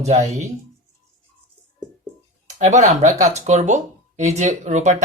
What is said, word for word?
যাই এবার আমরা কাজ করব এই যে রোপার